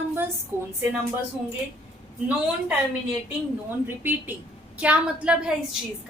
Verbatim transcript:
Numbers, कौन से numbers होंगे? नॉन टर्मिनेटिंग, नॉन रिपीटिंग, क्या मतलब है इस चीज का?